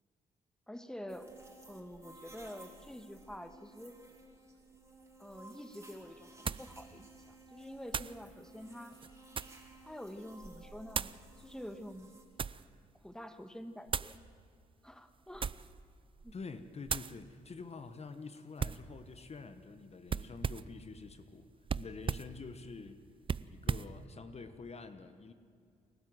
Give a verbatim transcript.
而且，嗯，我觉得这句话其实，嗯，一直给我一种很不好的印象，就是因为这句话，首先它它有一种怎么说呢，就是有一种苦大仇深感觉。对对对对，这句话好像一出来之后，就渲染着你的人生就必须是吃苦，你的人生就是一个相对灰暗的一